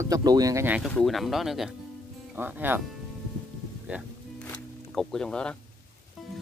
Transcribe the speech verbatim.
chót đuôi nha cả nhà, chót đuôi nằm đó nữa kìa, đó thấy không kìa, cục ở trong đó đó.